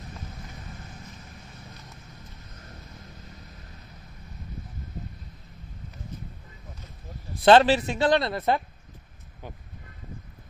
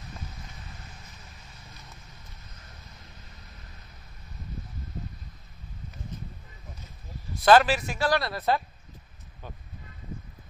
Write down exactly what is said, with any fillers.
Sir మీరు సింగల్లోనేనా sir?